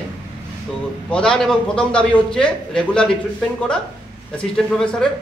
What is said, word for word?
তো প্রধান এবং প্রথম দাবি হচ্ছে রেগুলার রিক্রুটমেন্ট করা অ্যাসিস্ট্যান্ট প্রফেসরের